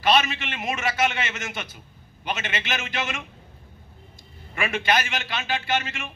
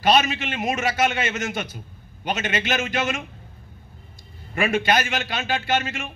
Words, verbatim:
కార్మికుల్ని మూడు రకాలుగా విభజించవచ్చు. ఒకటి రెగ్యులర్ ఉద్యోగులు, రెండు క్యాజువల్ కాంట్రాక్ట్ కార్మికులు,